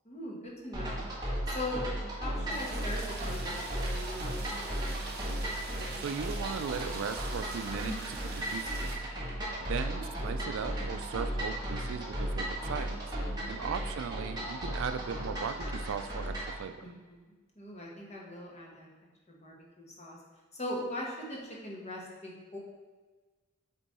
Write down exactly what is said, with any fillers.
Ooh, good to know. So, how should I stir the tofu before using it? So you want to let it rest for a few minutes to get the juices in. Then slice it up or serve whole pieces with your favorite sides. And optionally, you can add a bit more barbecue sauce for extra flavor. Ooh, I think I will add that extra barbecue sauce. So, why should the chicken breast be